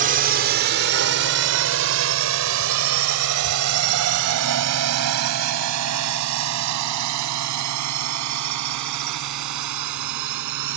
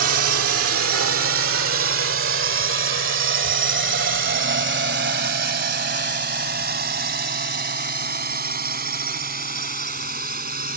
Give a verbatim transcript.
(no speech)